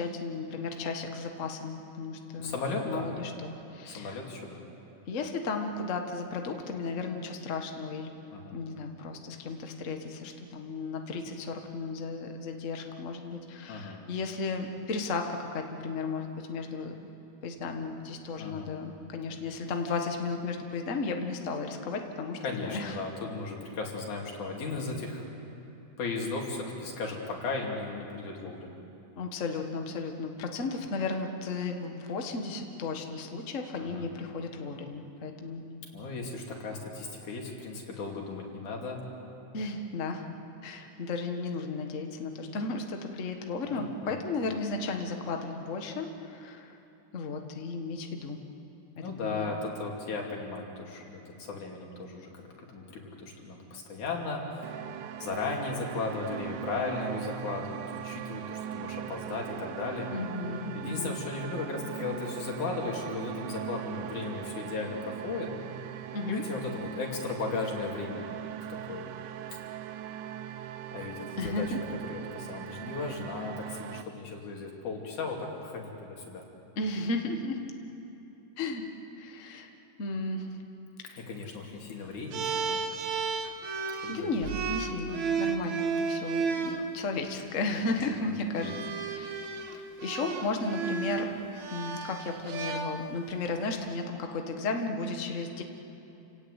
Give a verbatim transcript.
например, часик с запасом, потому что Самолет, мало ли да. что. Самолет еще. Если там куда-то за продуктами, наверное, ничего страшного. Или, Мгм. не знаю, просто с кем-то встретиться, что там на тридцать-сорок минут за- задержка может быть. Мгм. Если пересадка какая-то, например, может быть между поездами, здесь тоже Мгм. надо, конечно, если там двадцать минут между поездами, я бы не стала рисковать, потому что, ну, Конечно, да. Тут мы уже прекрасно знаем, что один из этих поездов все-таки скажет пока и не, не придет вовремя. абсолютно, абсолютно. Процентов, наверное, восемьдесят точно случаев они не Мгм. приходят вовремя. Поэтому, Ну, если уж такая статистика есть, в принципе, долго думать не надо. да, даже не нужно надеяться на то, что что-то приедет вовремя. Поэтому, наверное, изначально закладывать больше, вот, и иметь в виду Ну этот да, момент. вот это вот я понимаю тоже. Этот со временем тоже уже как-то к этому привык, то, что надо постоянно заранее закладывать время, правильно его закладывать, учитывать то, что ты можешь опоздать и так далее. Мгм. Единственное, что не люблю, как раз таки, когда ты все закладываешь, и в этом закладанном времени все идеально проходит, и у Мгм. тебя вот это вот экстра багажное время. Ты такой, а ведь эта задача, на которую я написал, она же не важна так сильно, чтобы мне сейчас здесь полчаса вот так вот ходить туда-сюда. М, Я, конечно, очень сильно вредничаю, но как Да бы нет, не сильно. Нормально это все человеческое, мне кажется. Еще можно, например, м, как я планировала. Например, я знаю, что у меня там какой-то экзамен будет через